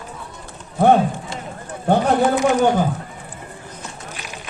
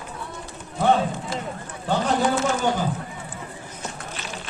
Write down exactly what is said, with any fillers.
हा दाखा घ्या नंबर दाखा